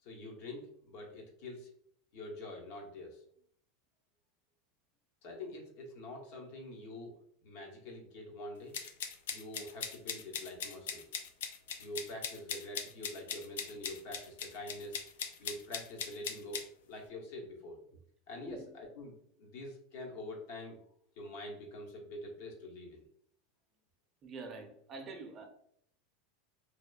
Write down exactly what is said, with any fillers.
So you drink, but it kills your joy, not theirs. So I think it's it's not something you magically get one day. You have to build it like muscle. You practice the gratitude, like you mentioned. You practice the kindness. You practice the letting go, like you have said before. And yes, I think this can over time your mind becomes a better place to live in. Yeah, right. I'll tell you. Uh,